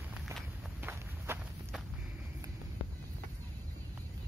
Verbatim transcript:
(no speech)